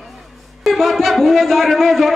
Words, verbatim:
માથે ભૂવો જારનો